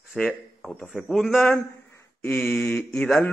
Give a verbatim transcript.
se autofecundan y, y dan